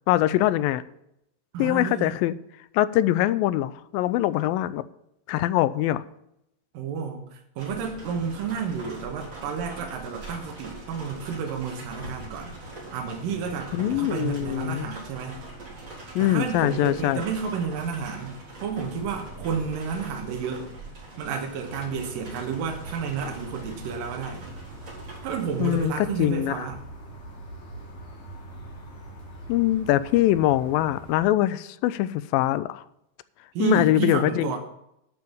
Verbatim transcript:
เราจะเอาชีวิตรอดยังไงอะพี่ก็ไม่เข้าใจคือเราจะอยู่แค่ข้างบนเหรอเราเราไม่ลงไปข้างล่างแบบหาทางออกงี้เหรอโอ้ผมก็จะลงข้างล่างอยู่แต่ว่าตอนแรกก็อาจจะแบบตั้งสติต้องขึ้นไปประเมินสถานการณ์ก่อนอ่าเหมือนพี่ก็จะอืเข้าไปในร้านอาหารมใช่ไหมอืมถ้าเป็นใช่ผมใช่ผมใช่จะไม่เข้าไปในร้านอาหารเพราะผมคิดว่าคนในร้านอาหารจะเยอะมันอาจจะเกิดการเบียดเสียดกันหรือว่าข้างในนั้นอาจจะมีคนติดเชื้อแล้วก็ได้ถ้าเป็นผมผอืมมจะไปร้านก็เครื่องจริงนะใช้ไฟฟ้าอืมแต่พี่มองว่าร้านเครื่องใช้ไฟฟ้าเหรอพี่มันอาจจะมีประพี่โยชน์ก็จริง ฟังผมก่อน